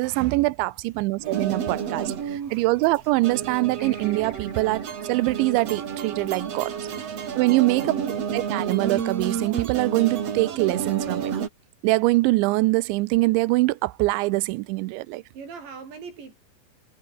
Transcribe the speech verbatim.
This is something that Tapsi Pannu said in a podcast, that you also have to understand that in India, people are celebrities are t- treated like gods. So when you make a film like Animal or Kabir Singh, people are going to take lessons from it. They are going to learn the same thing and they are going to apply the same thing in real life. You know how many people